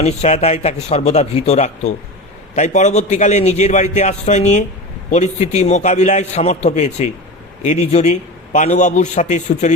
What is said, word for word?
অনিশ্চয়তায় তাকে সর্বদা ভীত রাখত। তাই পরবর্তীকালে নিজের বাড়িতে আশ্রয় নিয়ে পরিস্থিতি মোকাবিলায় সামর্থ্য পেয়েছে। এরই জোরে পানুবাবুর সাথে সুচরিতা